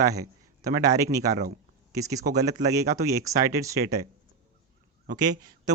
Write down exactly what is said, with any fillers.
है तो मैं डायरेक्ट निकाल रहा हूँ, किस किस को गलत लगेगा तो ये एक्साइटेड स्टेट है। ओके, तो